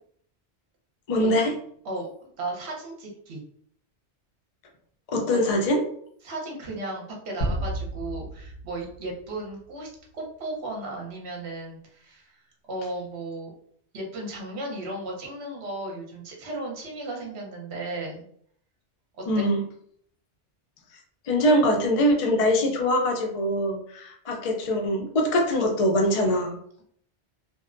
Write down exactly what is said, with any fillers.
뭔데? 어, 나 사진 찍기. 어떤 사진? 사진 그냥 밖에 나가가지고 뭐 예쁜 꽃, 꽃 보거나 아니면은 어, 뭐 예쁜 장면 이런 거 찍는 거 요즘 치- 새로운 취미가 생겼는데 어때? 음, 괜찮은 것 같은데? 요즘 날씨 좋아가지고 밖에 좀 꽃 같은 것도 많잖아.